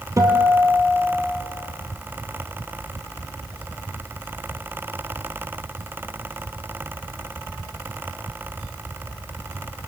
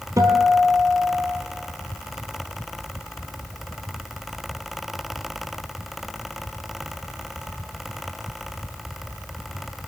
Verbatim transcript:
(no speech)